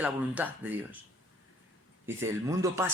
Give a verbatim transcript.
la voluntad de Dios. Dice, el mundo pasa